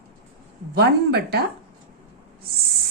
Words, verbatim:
one बटा